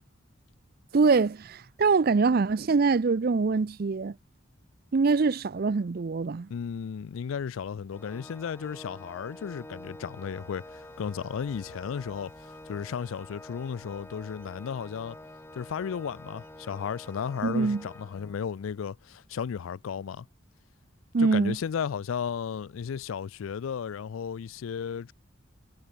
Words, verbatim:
对，但是我感觉好像现在就是这种问题，应该是少了很多吧。嗯，应该是少了很多，感觉现在就是小孩儿，就是感觉长得也会更早了。以前的时候，就是上小学、初中的时候，都是男的，好像就是发育的晚嘛，小孩儿、小男孩儿都是嗯长得好像没有那个小女孩儿高嘛，就感觉嗯。现在好像一些小学的，然后一些